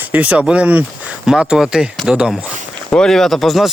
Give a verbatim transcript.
І все, будемо матувати додому. О, ребята, позносили.